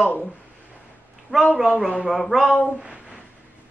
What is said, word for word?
Roll, roll, roll, roll, roll, roll.